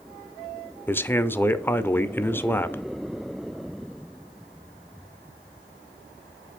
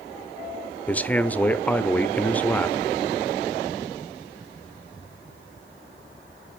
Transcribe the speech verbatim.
His hands lay idly in his lap.